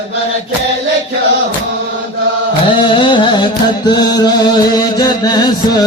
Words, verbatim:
बरकेल क्यों दो है खतरो जन